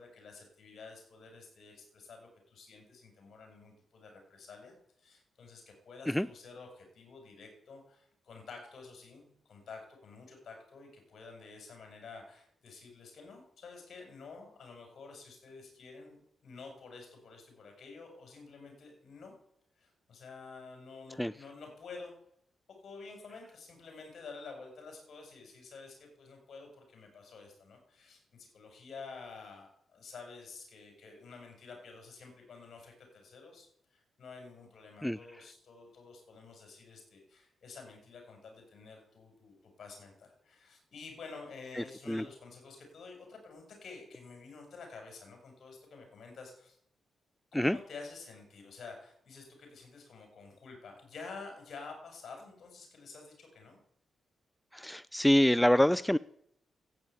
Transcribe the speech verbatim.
que la asertividad es poder este, expresar lo que tú sientes sin temor a ningún tipo de represalia. Entonces, que puedas uh-huh. tú ser objetivo, directo, contacto, eso sí, contacto, con mucho tacto, y que puedan de esa manera decirles que no, ¿sabes qué? No, a lo mejor si ustedes quieren, no por esto, por esto y por aquello, o simplemente no. O sea, no, no, sí. no, no puedo. O como bien comentas, simplemente darle la vuelta a las cosas y decir, ¿sabes qué? Pues no puedo porque me pasó esto, ¿no? En psicología, sabes que, que una mentira piadosa siempre y cuando no afecta a terceros, no hay ningún problema. Mm. Todos, todos, todos podemos decir este, esa mentira con tal de tener tu, tu, tu paz mental. Y bueno, eh, es uno de los consejos que te doy. Otra pregunta que, que me vino ahorita a la cabeza, ¿no? Con todo esto que me comentas, ¿cómo uh-huh. te hace sentir? O sea, dices tú que te sientes como con culpa. ¿Ya, ya ha pasado entonces que les has dicho que no? Sí, la verdad es que